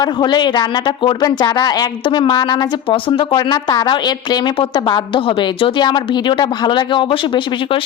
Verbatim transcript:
হলে এই রান্নাটা করবেন। যারা একদমই মান আনাজি পছন্দ করে না তারাও এর প্রেমে পড়তে বাধ্য হবে। যদি আমার ভিডিওটা ভালো লাগে অবশ্যই বেশি বেশি করে